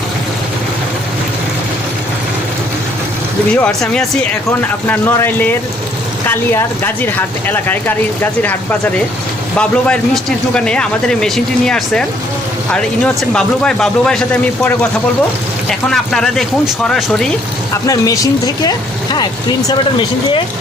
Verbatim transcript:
Viewers, আমি আছি এখন আপনার নড়াইলের কালিয়ার গাজীরহাট এলাকায়, গাড়ি গাজীরহাট বাজারে বাবলু ভাইয়ের মিষ্টির দোকানে আমাদের এই মেশিনটি নিয়ে আসছেন। আর ইনি হচ্ছেন বাবলু ভাই। বাবলু ভাইয়ের সাথে আমি পরে কথা বলবো। এখন আপনারা দেখুন সরাসরি আপনার মেশিন থেকে, হ্যাঁ, ক্রিম সেপারেটর মেশিন দিয়ে